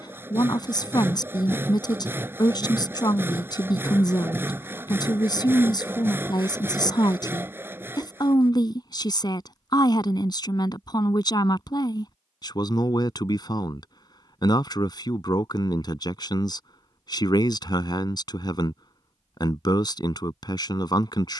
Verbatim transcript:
One of his friends, being admitted, urged him strongly to be consoled and to resume his former place in society. "If only," she said, "I had an instrument upon which I might play." Which was nowhere to be found, and after a few broken interjections, she raised her hands to heaven and burst into a passion of uncontrollable